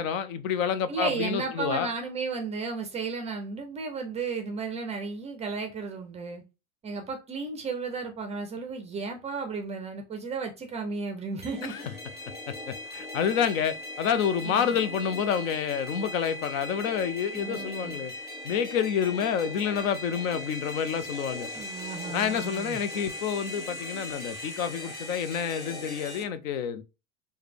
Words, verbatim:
இப்படி இல்ல வளங்கப்பா அப்படின்னு என்ன அப்பாவ சொல்லுவா. நானுமே வந்து அவங்க ஸ்டைல நான் இன்னுமே வந்து இது மாரிலாம் நெறைய கலாய்க்கிறது உண்டு. எங்க அப்பா கிளீன் ஷேவ்ல தான் இருப்பாங்க. நான் சொல்லுவேன், "ஏன்பா?" அப்படிம்பேன் நானு. "கொஞ்சம் தான் வச்சு காமியேன்" அப்படிம்பேன். அதுதாங்க. அதாவது ஒரு மாறுதல் பண்ணும்போது அவங்க ரொம்ப கலாய்ப்பாங்க. அத விட எ ஏதோ சொல்லுவாங்களே, "மேய்க்கது எருமை, இதில என்னதான் பெருமை" அப்படின்ற மாரிலாம் சொல்லுவாங்க. நான் என்ன ஆஹா. சொன்னேன்னா, எனக்கு இப்போ வந்து பார்த்தீங்கன்னா, நான் அந்த டீ, காஃபி குடிச்சதா என்ன இதுன்னு தெரியாது. எனக்கு